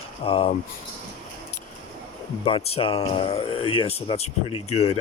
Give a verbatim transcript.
Um, but uh, yeah, so that's pretty good.